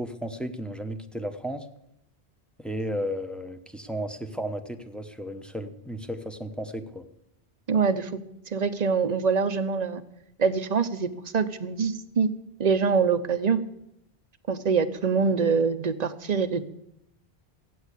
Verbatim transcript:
Français qui n'ont jamais quitté la France et euh, qui sont assez formatés, tu vois, sur une seule, une seule façon de penser, quoi. Ouais, de fou. C'est vrai qu'on on voit largement la, la différence et c'est pour ça que je me dis, si les gens ont l'occasion, je conseille à tout le monde de, de partir et de